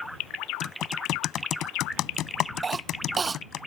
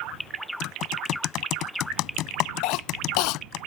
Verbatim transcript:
(no speech)